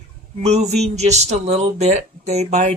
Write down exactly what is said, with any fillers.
moving just a little bit day by